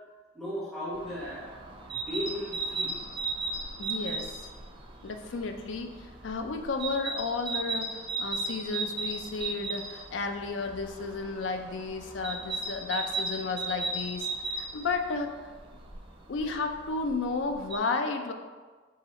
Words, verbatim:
know how the they will feel. Yes, definitely. Uh, we cover all the uh, seasons. We said earlier this season like this, uh, this uh, that season was like this. But uh, we have to know why it